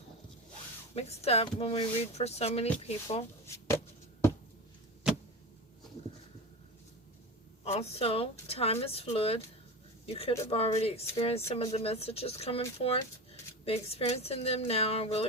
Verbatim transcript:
mixed up when we read for so many people. Also, time is fluid. You could have already experienced some of the messages coming forth. Be experiencing them now and will